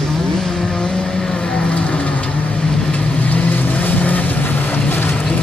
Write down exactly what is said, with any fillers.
(no speech)